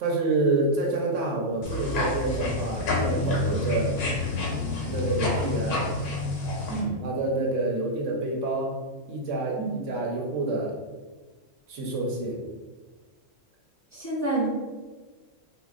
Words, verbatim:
但是在加拿大，我这个教练的话，他们保留着那个邮递的，拿着那个邮递的背包，一家一家一户的去收信。现在